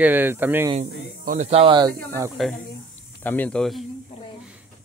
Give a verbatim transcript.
También, ¿dónde estaba? Ah, okay. También todo eso.